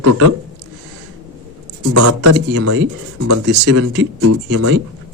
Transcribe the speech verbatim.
total बहत्तर E M आई बनती है, सेवेंटी टू ई एम आई